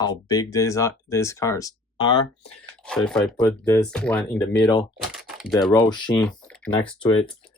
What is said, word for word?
how big these are, these cars are. So if I put this one in the middle, the roll sheen next to it,